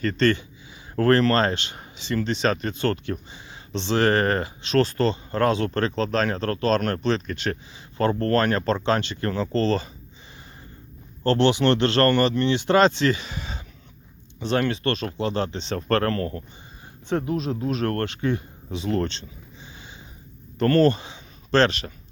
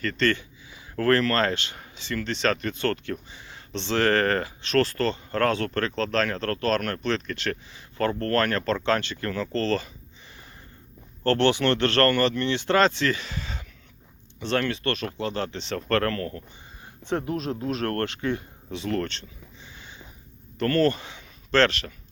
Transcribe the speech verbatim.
і ти виймаєш сімдесят відсотків з шостого разу перекладання тротуарної плитки чи фарбування парканчиків навколо обласної державної адміністрації, замість того, щоб вкладатися в перемогу, це дуже-дуже важкий злочин. Тому, перше,